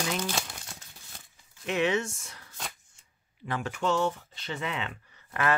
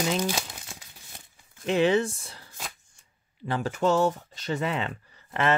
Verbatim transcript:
is number twelve, Shazam. Uh,